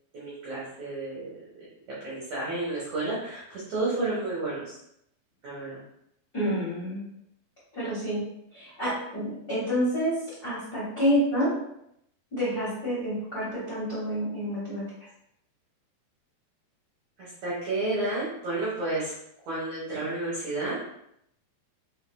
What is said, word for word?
de mi clase de de de aprendizaje en la escuela, pues todos fueron muy buenos, la verdad. pero sí. Ah, mm, entonces, ¿hasta qué edad dejaste de enfocarte tanto en en matemáticas? ¿Hasta qué edad? Bueno, pues cuando entré a la universidad,